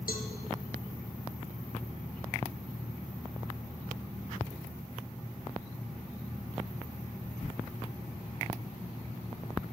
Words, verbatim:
(no speech)